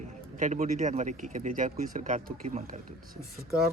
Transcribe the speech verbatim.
Dead body ਲਿਆਉਣ ਬਾਰੇ ਕੀ ਕਹਿੰਦੇ ਜਾਂ ਕੋਈ ਸਰਕਾਰ ਤੋਂ ਕੀ ਮੰਗ ਕਰਦੇ ਹੋ ਤੁਸੀਂ? ਸਰਕਾਰ